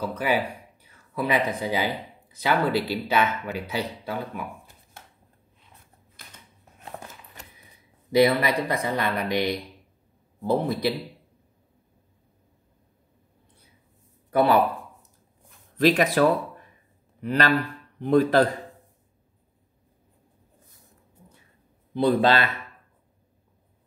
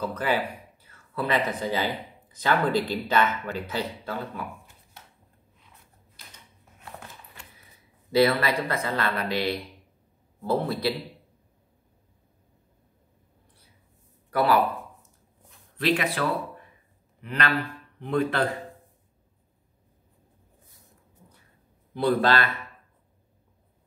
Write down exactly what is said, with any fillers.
cùng các em. Hôm nay thầy sẽ dạy sáu mươi đề kiểm tra và đề thi toán lớp một. Đề hôm nay chúng ta sẽ làm là đề bốn mươi chín. Câu một. Viết các số năm mươi tư, mười ba,